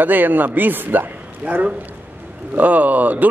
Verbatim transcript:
ಕಥೆಯನ್ನು ಬೀಸಿದ ಯಾರು?